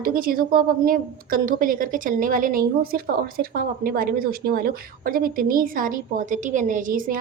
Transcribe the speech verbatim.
फालतू की चीज़ों को आप अपने कंधों पे लेकर के चलने वाले नहीं हो, सिर्फ़ और सिर्फ़ आप अपने बारे में सोचने वाले हो। और जब इतनी सारी पॉजिटिव एनर्जीज़ में